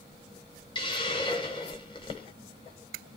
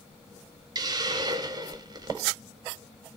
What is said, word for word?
(no speech)